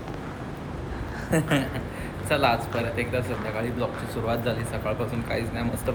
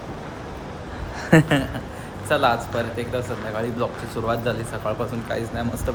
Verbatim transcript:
चला आज परत एकदा संध्याकाळी ब्लॉगची सुरुवात झाली. सकाळपासून काहीच नाही, मस्त